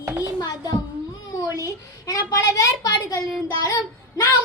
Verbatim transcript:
மதம், மொழி என பல வேறுபாடுகள் இருந்தாலும் நாம்